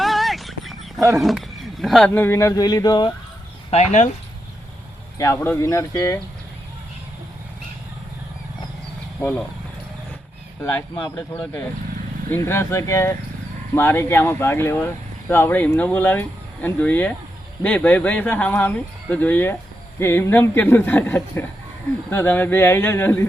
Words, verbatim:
આજનો વિનર જોઈ લીધો ફાઇનલ કે આપણો વિનર છે. બોલો લાસ્ટમાં આપણે થોડોક ઇન્ટરેસ્ટ છે કે મારે કે આમાં ભાગ લેવો તો આપણે એમને બોલાવી અને જોઈએ બે ભાઈ ભાઈ છે સામા સામી તો જોઈએ કે એમને કેટલું તાકાત છે. તો તમે બે આવી જાઓ જલ્દી.